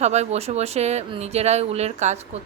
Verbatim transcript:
সবাই বসে বসে নিজেরাই উলের কাজ করতে